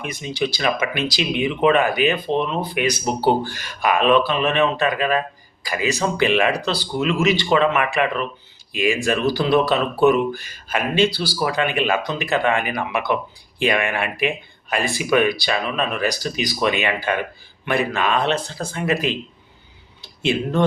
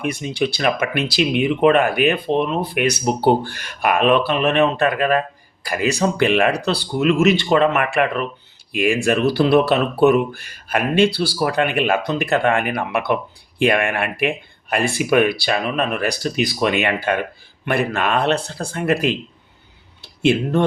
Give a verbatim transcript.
Office నుంచి వచ్చినప్పటి నుంచి మీరు కూడా అదే ఫోను, ఫేస్బుక్ ఆ లోకంలోనే ఉంటారు కదా. కనీసం పిల్లాడితో స్కూల్ గురించి కూడా మాట్లాడరు, ఏం జరుగుతుందో కనుక్కోరు. అన్నీ చూసుకోవటానికి లత ఉంది కదా అని నమ్మకం. ఏమైనా అంటే అలసిపోయి వచ్చాను, నన్ను రెస్ట్ తీసుకొని అంటారు. మరి నా అలసట సంగతి? ఎన్నో